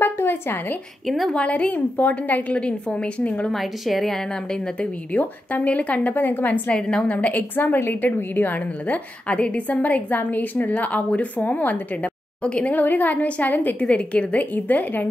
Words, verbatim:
back to our channel. ഇന്ന് വളരെ important ആയിട്ടുള്ള ഒരു ഇൻഫർമേഷൻ നിങ്ങളുമായിട്ട് ഷെയർ ചെയ്യാനാണ് നമ്മുടെ ഇന്നത്തെ വീഡിയോ. തംബ്നെയിൽ കണ്ടപ്പോൾ നിങ്ങൾക്ക് മനസ്സിലായിട്ടുണ്ടാവും നമ്മുടെ എക്സാം റിലേറ്റഡ് വീഡിയോ ആണെന്നുള്ളത്. അതേ ഡിസംബർ എക്സാമിനേഷനുള്ള ആ ഒരു ഫോം വന്നിട്ടുണ്ട്. ഓക്കെ, നിങ്ങൾ ഒരു കാരണവശാലും തെറ്റിദ്ധരിക്കരുത്. ഇത്